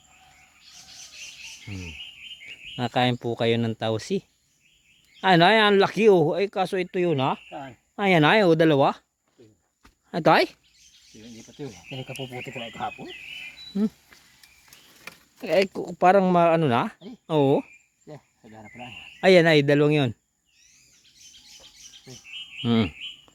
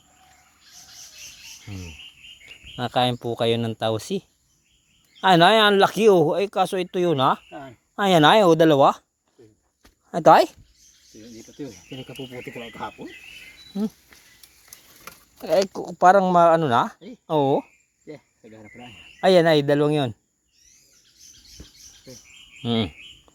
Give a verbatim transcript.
Hmm. Nakain po kayo ng tausi. Ay, na, ang laki oh. Ay, kaso ito yun ha. Ayan ay, oh, dalawa. Ito ay. Hindi pa ito yun. Pinagkapuputi ko lang kahapon. Hmm. Ay, parang ma, ano na? Ay. Oo. Yeah, ayan ay, dalawang yun. Okay. Hmm.